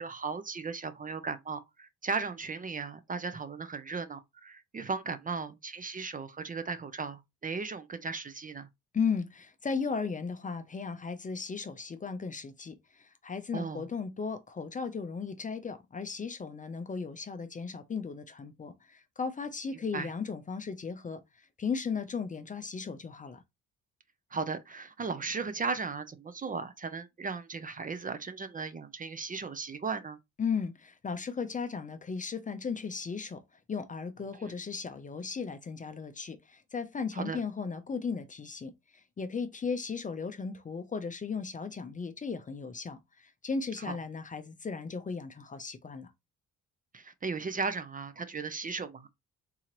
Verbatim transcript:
有好几个小朋友感冒，家长群里啊，大家讨论的很热闹。预防感冒，勤洗手和这个戴口罩，哪一种更加实际呢？嗯，在幼儿园的话，培养孩子洗手习惯更实际。孩子呢活哦，动多，口罩就容易摘掉，而洗手呢能够有效的减少病毒的传播。高发期可以明白。两种方式结合，平时呢重点抓洗手就好了。好的，那老师和家长啊，怎么做啊，才能让这个孩子啊，真正的养成一个洗手的习惯呢？嗯，老师和家长呢可以示范正确洗手，用儿歌或者嗯，是小游戏来增加乐趣。在饭前好的，便后呢固定的提醒，也可以贴洗手流程图，或者是用小奖励，这也很有效。坚持下来好。呢，孩子自然就会养成好习惯了。那有些家长啊，他觉得洗手忙，